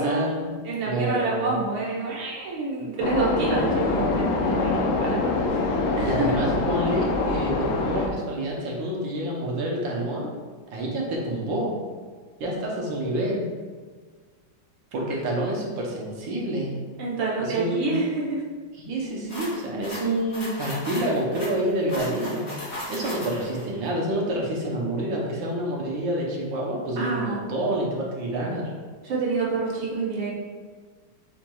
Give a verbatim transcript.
Nên là Mira la voz muere, como tres gotitas así como que te mueren para no. Y además ponle que de pura casualidad, si alguno te llega a morder el talón, ahí ya te tumbó, ya estás a su nivel. Porque el talón es súper sensible. El talón de aquí. Sí, sí, sí, o sea, es un cartílago, creo, ahí delgadito. Eso no te resiste nada, eso no te resiste la mordida, aunque sea una mordidilla de chihuahua, pues un Ah. montón y te va a tirar. Yo he tenido perros chicos y miré